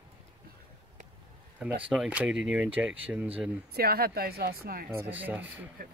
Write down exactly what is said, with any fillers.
And that's not including your injections and... See, I had those last night, so they need to be put